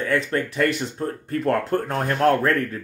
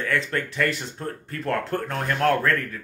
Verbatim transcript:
The expectations put people are putting on him already to